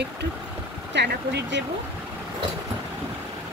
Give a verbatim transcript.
একটু চানা পনির দেবো।